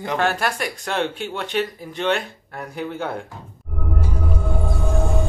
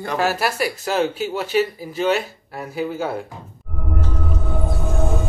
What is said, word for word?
Fantastic. So keep watching, enjoy, and here we go.